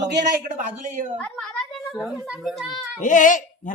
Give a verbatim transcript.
तू घे ना इकडे बाजूला ये.